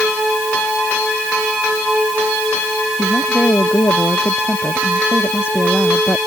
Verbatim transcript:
He's not very agreeable or good-tempered. I'm afraid it must be allowed, but